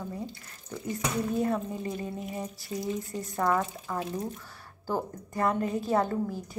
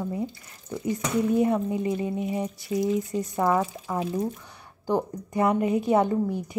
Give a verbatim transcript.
हमें। तो इसके लिए हमने ले लेने हैं छः से सात आलू। तो ध्यान रहे कि आलू मीठे